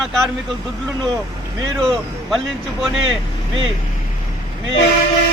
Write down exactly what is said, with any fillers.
కార్మికుల దుడ్లను మీరు మళ్లించుకొని మీ మీ